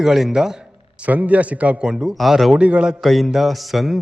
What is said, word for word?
ಗಳಿಂದ ಸಂಧ್ಯಾ ಸಿಕ್ಕಾಕೊಂಡು ಆ ರೌಡಿಗಳ ಕೈಯಿಂದ ಸಂಧ್ಯಾ